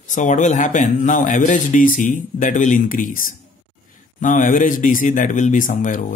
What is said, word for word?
So what will happen? Now average D C, that will increase. Now average D C, that will be somewhere over